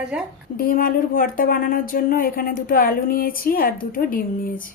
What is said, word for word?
যাক। ডিম আলুর ভর্তা বানানোর জন্য এখানে দুটো আলু নিয়েছি আর দুটো ডিম নিয়েছি।